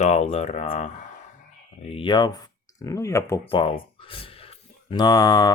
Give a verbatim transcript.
доллара. Я, ну, я попал на